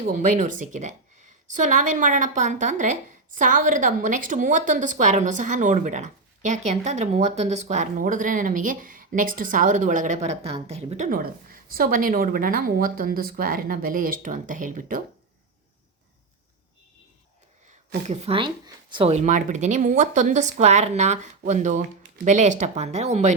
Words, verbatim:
ಒಂಬೈನೂರು ಸಿಕ್ಕಿದೆ. ಸೊ ನಾವೇನು ಮಾಡೋಣಪ್ಪ ಅಂತಂದರೆ ಸಾವಿರದ ನೆಕ್ಸ್ಟ್ ಮೂವತ್ತೊಂದು ಸ್ಕ್ವೇರನ್ನು ಸಹ ನೋಡಿಬಿಡೋಣ. ಯಾಕೆ ಅಂತಂದರೆ ಮೂವತ್ತೊಂದು ಸ್ಕ್ವೇರ್ ನೋಡಿದ್ರೇ ನಮಗೆ ನೆಕ್ಸ್ಟ್ ಸಾವಿರದ ಒಳಗಡೆ ಬರುತ್ತಾ ಅಂತ ಹೇಳಿಬಿಟ್ಟು ನೋಡೋದು. ಸೊ ಬನ್ನಿ ನೋಡಿಬಿಡೋಣ ಮೂವತ್ತೊಂದು ಸ್ಕ್ವೇರಿನ ಬೆಲೆ ಎಷ್ಟು ಅಂತ ಹೇಳಿಬಿಟ್ಟು. Okay fine. ಸೊ ಇಲ್ಲಿ ಮಾಡಿಬಿಡ್ತೀನಿ. ಮೂವತ್ತೊಂದು ಸ್ಕ್ವೇರ್ನ ಒಂದು ಬೆಲೆ ಎಷ್ಟಪ್ಪ ಅಂದರೆ ಒಂಬೈನೂರು